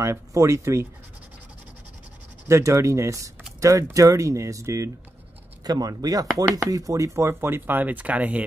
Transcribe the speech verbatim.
forty-three. The dirtiness. The dirtiness, dude. Come on. We got forty-three, forty-four, forty-five. It's gotta hit.